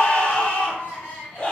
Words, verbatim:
(no speech)